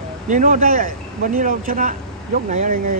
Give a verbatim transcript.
นีโน่ได้วันนี้เราชนะยกไหนอะไรไง